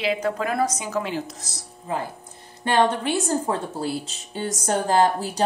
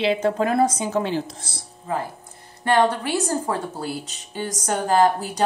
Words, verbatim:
Esto por unos cinco minutos. Right. Now the reason for the bleach is so that we don't